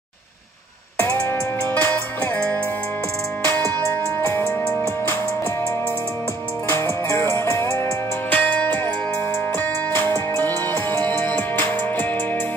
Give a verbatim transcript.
(no speech)